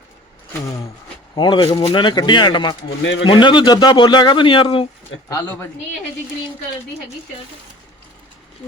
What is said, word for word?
ਹਾਂ ਹੁਣ ਦੇਖ ਮੁੰਨੇ ਨੇ ਕੱਢੀਆਂ ਆਈਟਮਾਂ ਮੁੰਨੇ ਤੂੰ ਜੱਦਾ ਬੋਲਿਆ ਕਾ ਤਾਂ ਨਹੀਂ ਯਾਰ ਤੂੰ ਆ ਲੋ ਭਾਜੀ ਨਹੀਂ ਇਹ ਜੀ ਗ੍ਰੀਨ ਕਲਰ ਦੀ ਹੈਗੀ ਸ਼ਰਟ